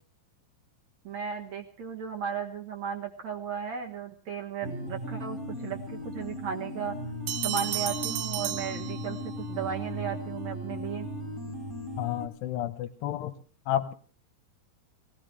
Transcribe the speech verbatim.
मैं देखती हूँ जो हमारा जो सामान रखा हुआ है, जो तेल में रखा है, उसको छिड़क के कुछ अभी खाने का सामान ले आती हूँ, और मेडिकल से कुछ दवाइयाँ ले आती हूँ मैं अपने लिए। हाँ सही बात है। तो आप